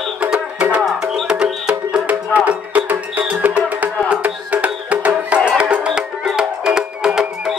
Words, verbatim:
(no speech)